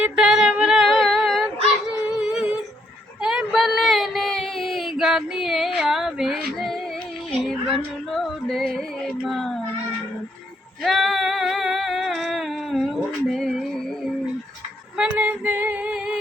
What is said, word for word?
ભલે ને ગાદીએ આવે રે બનલો દે માં રામ દે મને દે